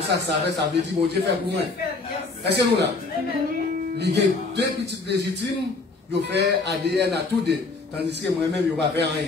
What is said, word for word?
Ça, ça, ça veut dire, mon Dieu fait pour moi. Est-ce que nous là? Il y a deux petites légitimes, ils font faire A D N à tous deux. Tandis que moi-même, je ne vais pas faire rien.